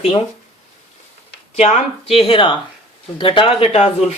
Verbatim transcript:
हूँ। चांद चेहरा घटा घटा जुल्फ